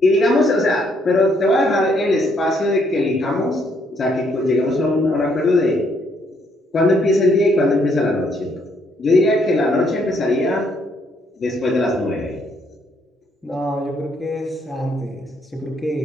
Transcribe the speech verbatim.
Y digamos, o sea, pero te voy a dejar el espacio de que elijamos, o sea, que pues lleguemos a un, a un acuerdo de cuándo empieza el día y cuándo empieza la noche. Yo diría que la noche empezaría después de las nueve. No, yo creo que es antes. Yo creo que